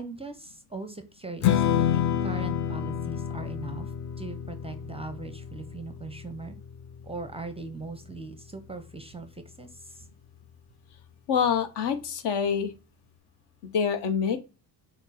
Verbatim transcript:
I'm just also curious if you think current policies are enough to protect the average Filipino consumer, or are they mostly superficial fixes? Well, I'd say they're a mix.